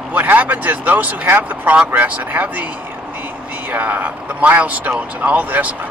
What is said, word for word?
What happens is those who have the progress and have the the the, uh, the milestones and all this